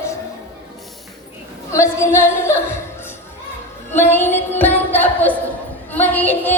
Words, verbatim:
Maski na ano na, mainit man, tapos mainit